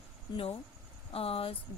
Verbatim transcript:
No, uh,